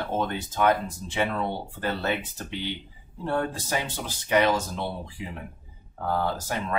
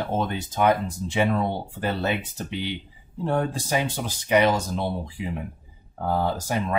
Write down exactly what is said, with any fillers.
or these Titans in general, for their legs to be, you know, the same sort of scale as a normal human, uh, the same